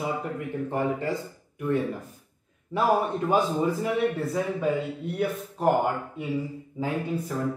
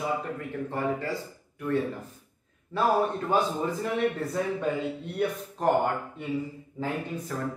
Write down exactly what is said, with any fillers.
shortcut we can call it as two N F. Now it was originally designed by E F Codd in nineteen seventy.